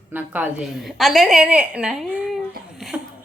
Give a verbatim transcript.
నాకు కాల్ చేయండి. అదే నేనే